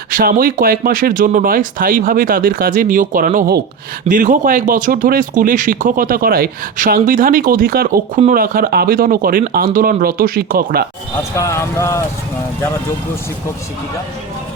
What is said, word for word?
সাময়িক কয়েক মাসের জন্য নয়, স্থায়ীভাবে তাদের কাজে নিয়োগ করানো হোক। দীর্ঘ কয়েক বছর ধরে স্কুলে শিক্ষকতা করায় সাংবিধানিক অধিকার অক্ষুণ্ণ রাখার আবেদনও করেন আন্দোলনরত শিক্ষকরা। আজকাল আমরা যারা যোগ্য শিক্ষক শিক্ষিকা